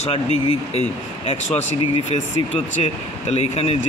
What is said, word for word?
ষাট ডিগ্রি এই একশো আশি ডিগ্রি ফেস শিফট হচ্ছে, তাহলে এখানে যে